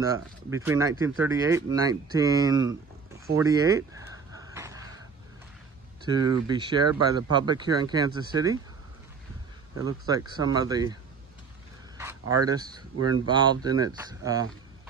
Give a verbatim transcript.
Uh, between nineteen thirty-eight and nineteen forty-eight, to be shared by the public here in Kansas City. It looks like some of the artists were involved in its uh,